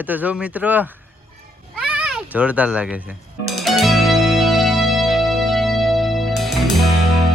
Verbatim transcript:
તો જો મિત્રો જોરદાર લાગે છે.